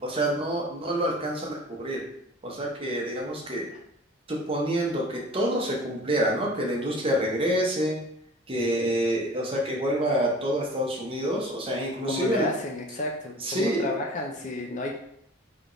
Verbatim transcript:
O sea, no, no lo alcanzan a cubrir. O sea que digamos que suponiendo que todo se cumpliera, ¿no? Que la industria regrese, que, o sea, que vuelva todo a Estados Unidos, o sea, ¿Cómo le inclusive, hacen? Exacto. ¿Cómo sí, trabajan si no hay?